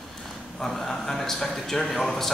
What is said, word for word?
on an unexpected journey all of a sudden.